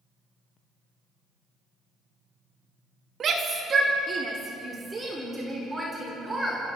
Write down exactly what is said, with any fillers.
Mister Penis, you seem to be pointing north.